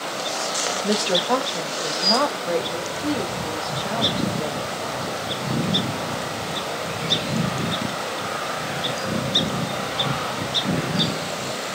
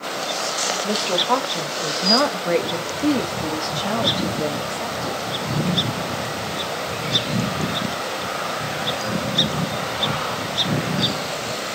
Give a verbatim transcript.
Mister Hawkins was not greatly pleased that his challenge had been accepted.